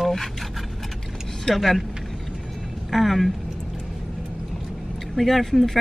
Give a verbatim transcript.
So good. Um, we got it from the